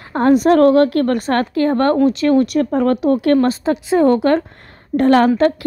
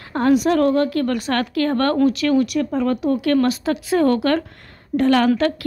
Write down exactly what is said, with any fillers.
answer होगा कि बरसात की हवा ऊंचे ऊंचे पर्वतों के मस्तक से होकर ढलान तक